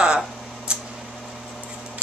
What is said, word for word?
Uh,